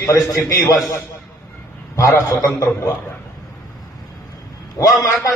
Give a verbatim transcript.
परिस्थितिवश भारत स्वतंत्र हुआ। वह माता